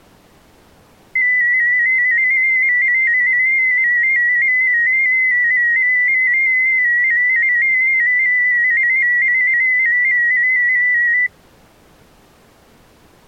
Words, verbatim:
(no speech)